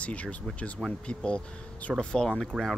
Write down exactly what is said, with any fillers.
seizures, which is when people sort of fall on the ground